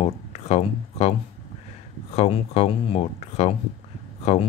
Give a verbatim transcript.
một không không không không một không không